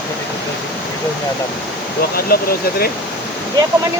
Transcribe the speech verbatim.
Dua ka adlaw pero sa dire. Di ako man